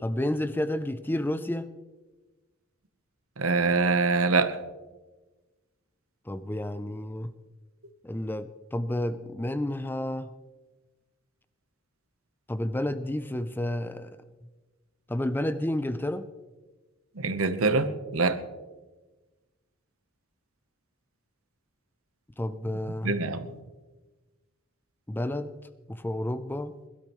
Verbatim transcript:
طب بينزل فيها تلج كتير روسيا؟ آه لا. طب يعني ال... طب منها، طب البلد دي في, في طب البلد دي انجلترا؟ انجلترا لا. طب آه، هنا يا عم. بلد وفي اوروبا